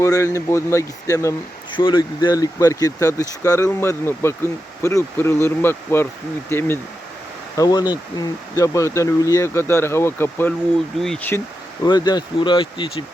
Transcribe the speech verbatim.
Moralini bozmak istemem. Şöyle güzellik varken tadı çıkarılmaz mı? Bakın pırıl pırıl ırmak var, suyu temiz. Havanın sabahtan öğleye kadar hava kapalı olduğu için, öğleden sonra açtığı için